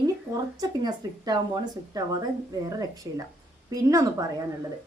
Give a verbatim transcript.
ഇനി കുറച്ചൊക്കെ ഞാൻ സ്ട്രിക്റ്റ് ആകുമ്പോൾ സ്ട്രിക്റ്റ് ആവാതെ വേറെ രക്ഷയില്ല. പിന്നെ ഒന്ന് പറയാനുള്ളത്,